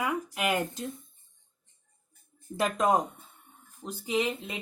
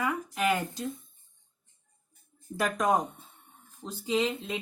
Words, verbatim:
at the top, उसके